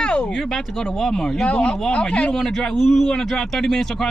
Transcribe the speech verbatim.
No. You're about to go to Walmart. You're no, going to Walmart. Okay. You don't want to drive. We want to drive thirty minutes across